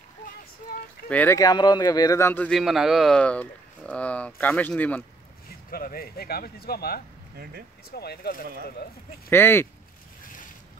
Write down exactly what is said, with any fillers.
వేరే కెమెరా ఉంది కదా, వేరే దాంతో తీయమని. అగో కామేషన్ తీయమని. హే